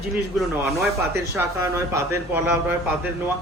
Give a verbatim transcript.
জিনিসগুলো নেওয়া, নয় পাতের শাখা, নয় পাতের পলাও, নয় পাতের নোয়া,